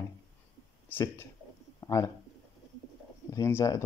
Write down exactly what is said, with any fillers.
ستة على اثنين زائد